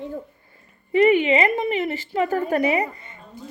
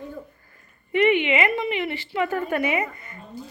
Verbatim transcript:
ಏನು ಮಮ್ಮಿ ಇವನು ಇಷ್ಟು ಮಾತಾಡ್ತಾನೆ?